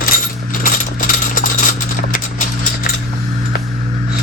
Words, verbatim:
(no speech)